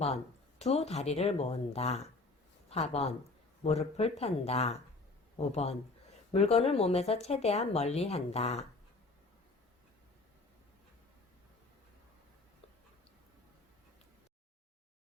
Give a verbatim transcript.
번. 두 다리를 모은다. 사 번. 무릎을 편다. 오 번. 물건을 몸에서 최대한 멀리 한다.